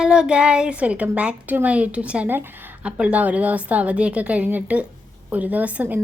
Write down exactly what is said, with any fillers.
Hello guys, welcome back to my YouTube channel. അപ്പോൾ ഇതാ ഒരു ദിവസത്തെ അവധിയൊക്കെ കഴിഞ്ഞിട്ട് ഒരു ദിവസം